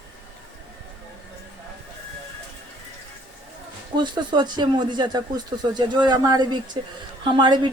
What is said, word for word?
कुछ तो सोचिए मोदी चाचा, कुछ तो सोचिए। जो हमारे बीच हमारे